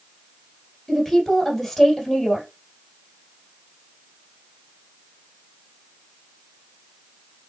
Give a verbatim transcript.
To the people of the State of New York.